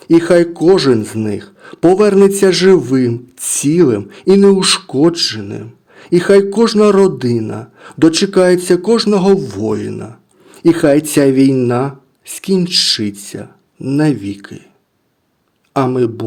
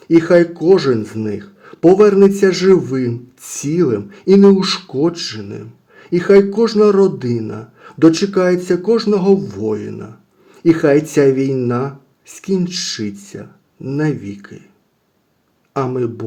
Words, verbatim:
І хай кожен з них повернеться живим, цілим і неушкодженим. І хай кожна родина дочекається кожного воїна. І хай ця війна скінчиться навіки. А ми